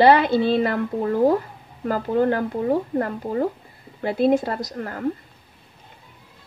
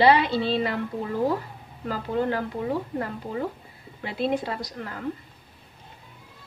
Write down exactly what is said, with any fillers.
Nah, ini enam puluh, lima puluh, enam puluh, enam puluh. Berarti ini seratus enam.